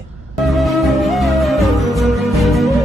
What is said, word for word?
(no speech)